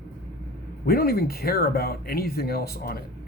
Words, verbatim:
We don't even care about anything else on it.